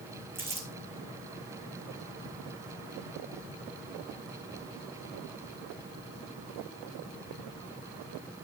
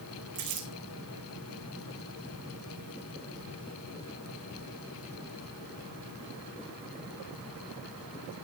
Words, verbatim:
(no speech)